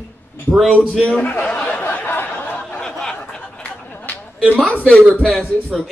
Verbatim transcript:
Bro Jim. And my favorite passage from